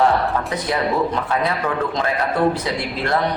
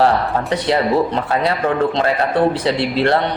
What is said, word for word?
Ah, pantes ya Bu, makanya produk mereka tuh bisa dibilang